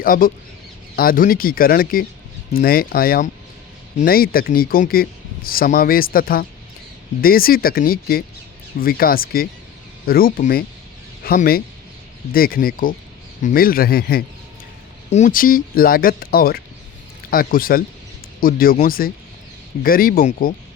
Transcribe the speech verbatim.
अब आधुनिकीकरण के नए आयाम, नई तकनीकों के समावेश तथा देसी तकनीक के विकास के रूप में हमें देखने को मिल रहे हैं। ऊंची लागत और अकुशल उद्योगों से गरीबों को